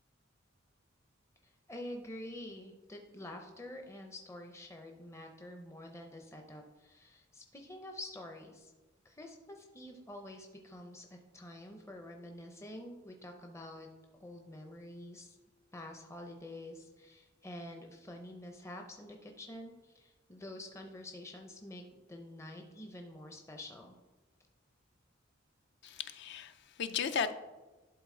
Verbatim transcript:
I agree that laughter and stories shared matter more than the setup. Speaking of stories, Christmas Eve always becomes a time for reminiscing. We talk about old memories, past holidays, and funny mishaps in the kitchen. Those conversations make the night even more special. We do that